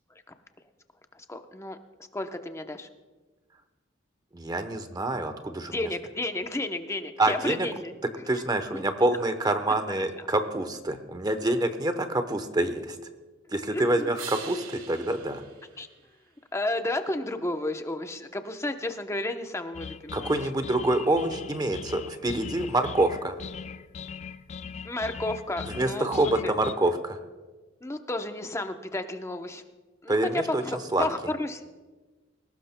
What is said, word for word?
Сколько лет? Сколько? Ско ну, сколько ты мне дашь? Я не знаю, откуда же мне з Денег денег денег денег! А, Я про денег? деньги. Так ты ж знаешь, у меня полные карманы капусты. У меня денег нет, а капуста есть. Если ты возьмешь капустой, тогда да. Э, давай какой-нибудь другой овощ овощ. Капуста, честно говоря, не самый мой любимый овощ. Какой-нибудь другой овощ имеется. Впереди морковка. Морковка. Вместо Ну, хобота слушай, морковка. ну, тоже не самый питательный овощ. Ну, Поверь хотя мне, что по очень по сладкий. похрус